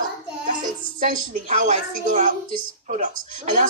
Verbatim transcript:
That's essentially how I figure out these products. And that's